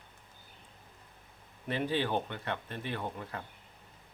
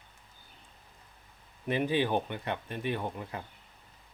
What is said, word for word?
เน้นที่หกนะครับเน้นที่หกนะครับ